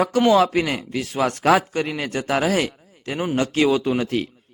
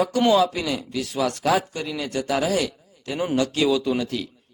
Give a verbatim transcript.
ચકમો આપીને વિશ્વાસઘાત કરીને જતા રહે તેનું નક્કી હોતું નથી.